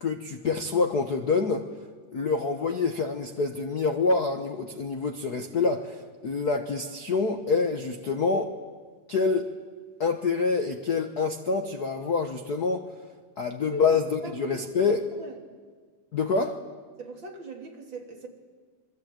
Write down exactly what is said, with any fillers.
que tu perçois qu'on te donne, le renvoyer, faire une espèce de miroir au niveau, au niveau de ce respect-là. La question est justement quel intérêt et quel instinct tu vas avoir justement à de base donner du respect. De quoi? C'est pour ça que je dis que c'est